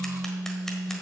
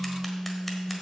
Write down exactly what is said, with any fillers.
(no speech)